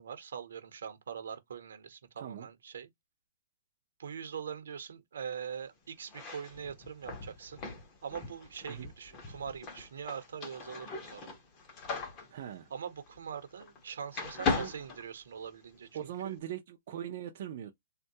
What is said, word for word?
var. Sallıyorum şu an paralar, coin'lerin ismi Tamam. tamamen şey. Bu yüz doların diyorsun eee, X bir coin'e yatırım yapacaksın. Ama bu şey Hı hı. gibi düşün, kumar gibi düşün. Ya artar ya azalır. He. Ama bu kumarda şansını sen aza indiriyorsun olabildiğince O çünkü zaman direkt coin'e yatırmıyor.